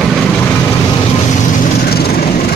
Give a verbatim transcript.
(no speech)